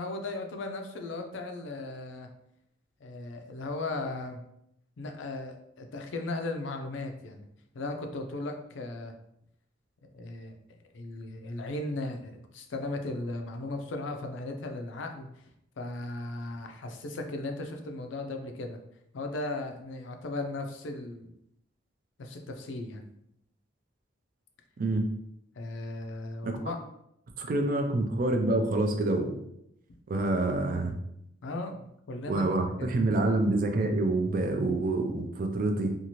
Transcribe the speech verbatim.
هو ده يعتبر نفسه اللي هو بتاع ال- آه، اللي هو ن- آه، تأخير نقل المعلومات، يعني اللي أنا كنت قلت لك آه، آه، ال- العين استلمت المعلومة بسرعة فنقلتها للعقل، فحسسك إن أنت شفت الموضوع ده قبل كده. هو ده يعتبر نفس ال... نفس التفسير يعني. امم آه انا كنت وطبعا كنت فاكر ان انا كنت خارج بقى وخلاص كده و... و... اه كلنا و- كده. وهقتحم العالم بذكائي وب... و- وبفطرتي.